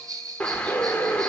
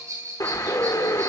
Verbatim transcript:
So